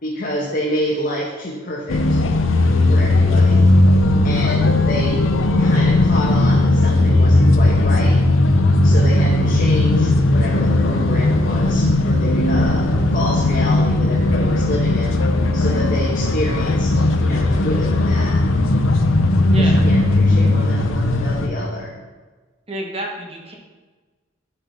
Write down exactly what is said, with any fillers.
because they made life too perfect for everybody. And they kind of caught on that something wasn't quite right, so they had to change whatever the program was, or the uh, false reality that everybody was living in, so that they experienced, you know, good and bad. Yeah. You can't appreciate one without the other. Exactly. You can't.